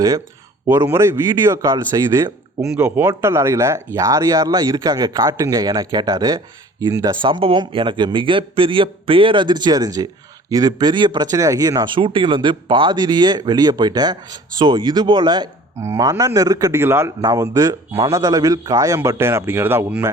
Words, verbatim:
ஒரு முறை video call செய்து உங்கள் ஹோட்டல் அறையில் யார் யாரெல்லாம் இருக்காங்க காட்டுங்க என கேட்டார். இந்த சம்பவம் எனக்கு மிகப்பெரிய பேரதிர்ச்சியாக இருந்துச்சு. இது பெரிய பிரச்சனையாகி நான் ஷூட்டிங்கில் வந்து பாதியிலேயே வெளியே போயிட்டேன். ஸோ இதுபோல் மன நெருக்கடிகளால் நான் வந்து மனதளவில் காயம்பட்டேன் அப்படிங்கிறது தான் உண்மை.